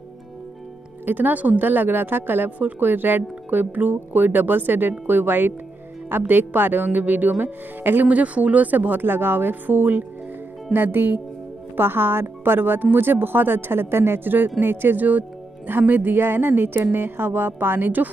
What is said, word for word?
इतना सुंदर लग रहा था, कलरफुल, कोई रेड, कोई ब्लू, कोई डबल शेडेड, कोई वाइट। आप देख पा रहे होंगे वीडियो में। एक्चुअली मुझे फूलों से बहुत लगाव है, फूल, नदी, पहाड़, पर्वत, मुझे बहुत अच्छा लगता है। नेचुरल नेचर जो हमें दिया है ना, नेचर ने, हवा, पानी, जो